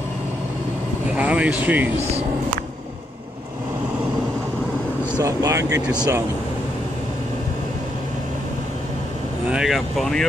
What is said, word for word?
at Harley's Trees. Stop by and get you some. I got plenty of